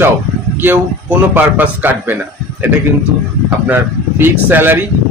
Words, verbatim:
কেউ কোনো পারপাস কাটবে না। এটা কিন্তু আপনার ফিক্স স্যালারি।